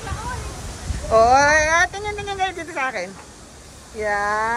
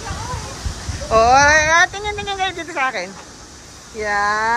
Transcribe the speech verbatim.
Oh, tingin-tingin kayo dito sa akin. Yan.